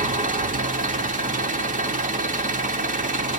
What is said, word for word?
(no speech)